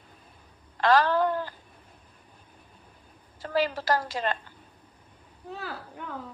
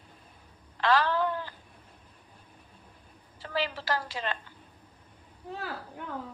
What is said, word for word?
Ah, sa may butang dira. No, no.